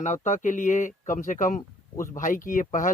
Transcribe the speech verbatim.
मानवता के लिए कम से कम उस भाई की ये पहल